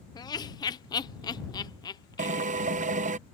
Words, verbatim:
(no speech)